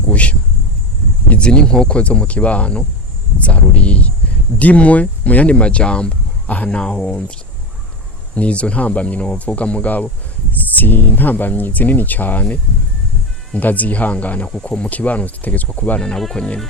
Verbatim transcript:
gusha. Izi ni nkoko zo mu kibano zaruriye. Dimwe mu yandi majambo aha nahomvye. Nizo ntambamye novuga mugabo si ntambamye zinini cyane ndazihangana kuko mu kibano tutegetswe kubana nabo ko nyene.